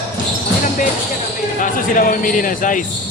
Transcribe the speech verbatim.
Kaso sila mamimili ng size.